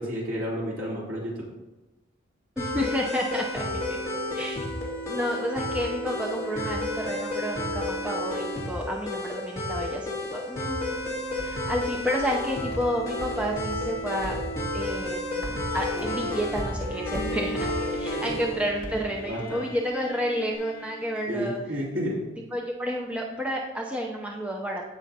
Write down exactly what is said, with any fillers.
Iya che era una vita lo más por YouTube. No, o sea, es que mi papá compró una vez un terreno, pero nunca más pagó y tipo, a mi nombre también estaba yo así, tipo, mm, al fin, pero sabes que tipo, mi papá sí se fue a, eh, a- en Villeta, no sé qué, se fue a encontrar un terreno y tipo, Ah, Villeta con re lejos, nada que verlo. Tipo, yo por ejemplo, pero hacia ahí nomás luego es barato.